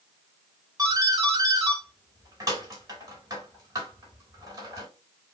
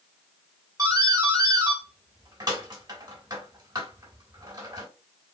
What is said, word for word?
(no speech)